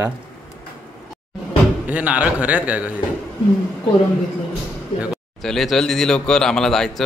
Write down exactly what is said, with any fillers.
हे नारळ खरे आहेत काय ग? हे कोरम घेतलं. चले चल दीदी लवकर, आम्हाला जायचं.